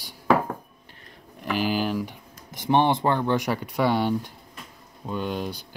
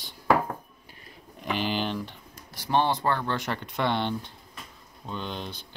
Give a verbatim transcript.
and the smallest wire brush I could find was